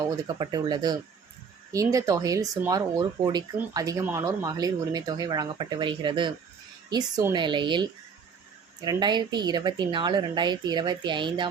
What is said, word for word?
ஒதுக்கப்பட்டுள்ளது. இந்த தொகையில் சுமார் ஒரு கோடிக்கும் அதிகமானோர் மகளிர் உரிமை தொகை வழங்கப்பட்டு வருகிறது. இச்சூழ்நிலையில் ரெண்டாயிரத்தி இருபத்தி நாலு ரெண்டாயிரத்தி இருபத்தி ஐந்தாம்